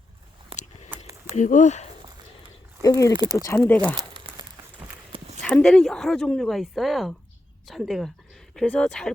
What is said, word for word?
그리고 여기 이렇게 또 잔대가, 잔대는 여러 종류가 있어요. 잔대가. 그래서 잘